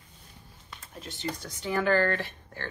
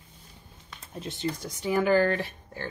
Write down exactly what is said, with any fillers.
I just used a standard, there